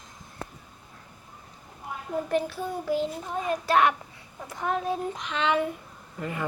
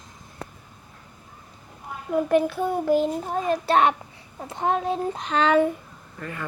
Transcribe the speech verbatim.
มันเป็นเครื่องบินพ่อจะจับแต่พ่อเล่นพัง